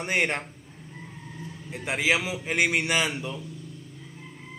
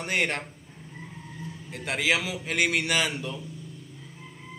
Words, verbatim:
manera estaríamos eliminando